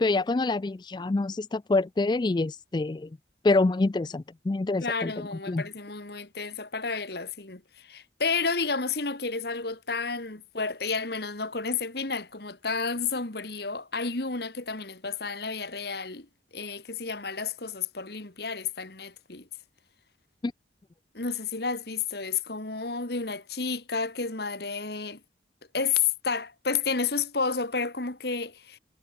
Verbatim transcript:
pero ya cuando la vi dije, ah, no, sí está fuerte y este, pero muy interesante, muy interesante el tema. Claro, me parece muy, muy intensa para verla así. Pero digamos, si no quieres algo tan fuerte y al menos no con ese final como tan sombrío, hay una que también es basada en la vida real, eh, que se llama Las cosas por limpiar, está en Netflix. No sé si la has visto, es como de una chica que es madre, de- está, pues tiene su esposo, pero como que